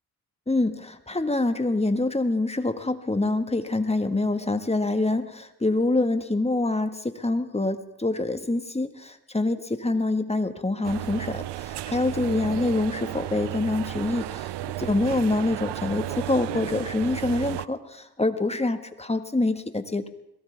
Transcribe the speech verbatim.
嗯，判断啊这种研究证明是否靠谱呢？可以看看有没有详细的来源，比如论文题目啊、期刊和作者的信息。权威期刊呢，一般有同行评审，还要注意啊内容是否被断章取义，有没有呢那种权威机构或者是医生的认可，而不是啊只靠自媒体的解读。